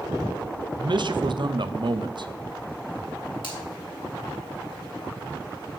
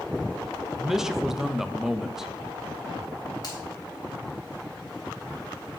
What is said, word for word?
The mischief was done in a moment.